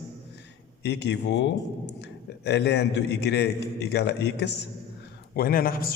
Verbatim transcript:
équivaut ln de y égale à x. وهنا نحبس